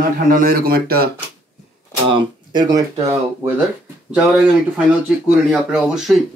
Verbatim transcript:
ঠান্ডা না এরকম একটা এরকম একটা ওয়েদার। যাওয়ার আগে আমি একটু ফাইনাল চেক করে নিই। আপনারা অবশ্যই